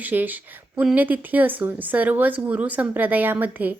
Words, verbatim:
विशेष पुण्यतिथी असून सर्वच गुरु संप्रदायामध्ये